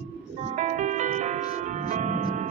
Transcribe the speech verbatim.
(no speech)